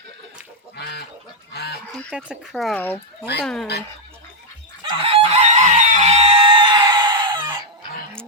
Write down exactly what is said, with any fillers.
I think that's a crow. Hold on.